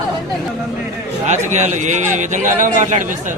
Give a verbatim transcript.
రాజకీయాలు ఏ విధంగానో మాట్లాడిపిస్తారు.